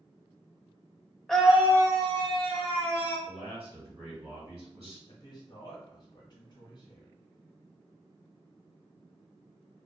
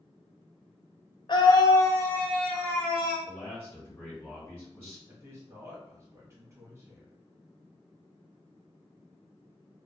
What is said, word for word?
The last of the great lobbies was Smithy's Dog by Splatoon Toys here.